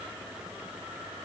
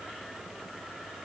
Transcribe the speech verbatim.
(no speech)